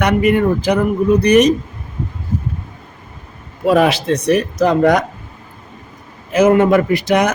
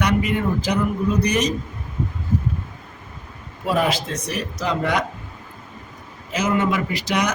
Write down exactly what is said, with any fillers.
তানবিনের উচ্চারণগুলো দিয়েই পড়া আসতেছে। তো আমরা এগারো নম্বর পৃষ্ঠা